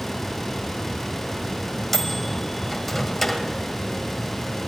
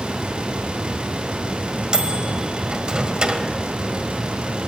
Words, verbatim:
(no speech)